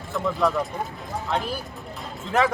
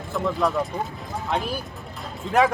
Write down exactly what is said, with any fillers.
समजला जातो आणि जुन्या